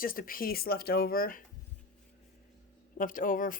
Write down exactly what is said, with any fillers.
just a piece left over. Left over